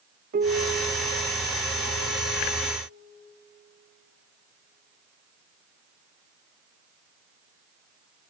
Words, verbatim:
(no speech)